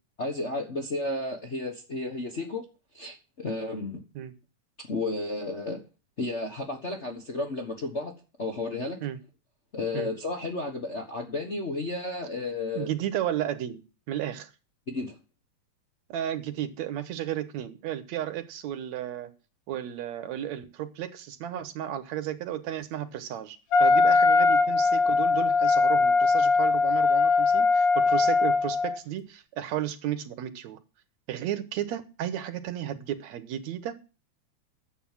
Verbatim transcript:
عايز ع- بس هي هي هي هي سيكو. أم، مم. وهي هبعتها لك على الانستجرام لما تشوف بعض، او هوريها لك. مم. أه، مم. بصراحه حلوه، عجب... عجباني، وهي أه، جديدة ولا قديم من الآخر؟ جديده. آه جديد، ما فيش غير اتنين، البي ار اكس وال وال البروبلكس، اسمها اسمها على حاجة زي كده، والتانية اسمها بريساج. فهجيب أي حاجة غير الاتنين السيكو دول دول سعرهم البريساج حوالي أربعمية أربعمية وخمسين، والبروسبكس دي حوالي ستمية سبعمية يورو. غير كده أي حاجة تانية هتجيبها جديدة